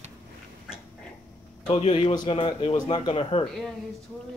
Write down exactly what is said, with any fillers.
Told you he was gonna. It was not gonna hurt. Yeah, he's totally.